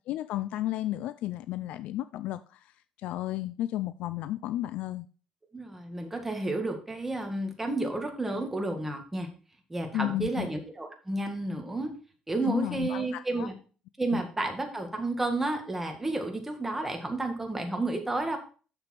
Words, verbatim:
chí nó còn tăng lên nữa thì lại mình lại bị mất động lực. Trời ơi, nói chung một vòng luẩn quẩn bạn ơi. Đúng rồi, mình có thể hiểu được cái, ờm, cám dỗ rất lớn của đồ ngọt nha, và thậm Ừm. chí là những cái đồ ăn nhanh nữa. Kiểu, Đúng mỗi rồi, đồ ăn khi vặt khi mà nữa. khi Ừm. mà bạn bắt đầu tăng cân á, là ví dụ như trước đó bạn hổng tăng cân bạn hổng nghĩ tới đâu.